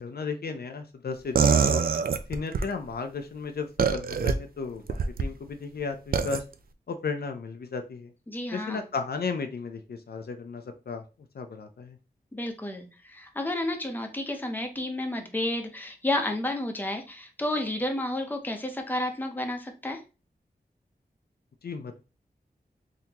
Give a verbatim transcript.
घर ना देखिए नया सदस्य जब सीनियर के ना मार्गदर्शन में जब सफल होता है तो बाकी टीम को भी देखिए आत्मविश्वास और प्रेरणा मिल भी जाती है। जी वैसे ना हाँ, कहानियाँ मीटिंग में देखिए साझा करना सबका उत्साह बढ़ाता है। बिल्कुल। अगर है ना चुनौती के समय टीम में मतभेद या अनबन हो जाए, तो लीडर माहौल को कैसे सकारात्मक बना सकता है? जी,